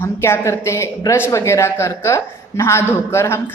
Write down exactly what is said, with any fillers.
हम क्या करते हैं, ब्रश वगैरह कर कर नहा धोकर हम